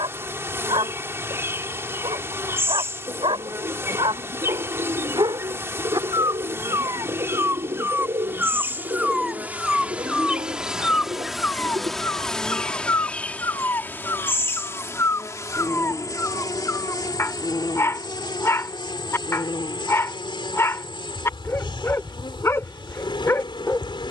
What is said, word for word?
(no speech)